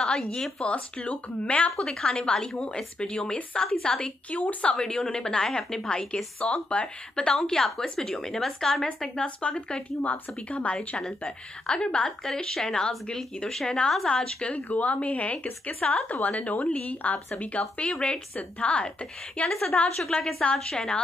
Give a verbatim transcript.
ये first look मैं आपको दिखाने वाली हूँ इस वीडियो में। साथ ही साथ एक क्यूट सा वीडियो उन्होंने बनाया है अपने भाई के सॉन्ग पर, बताऊंगी आपको इस वीडियो में। नमस्कार, मैं स्निग्धा स्वागत करती हूँ आप सभी का हमारे चैनल पर। अगर बात करें शहनाज गिल की, तो शहनाज आजकल गोवा में है किसके साथ? वन एंड ओनली आप सभी का फेवरेट सिद्धार्थ, यानी सिद्धार्थ शुक्ला के साथ शहनाज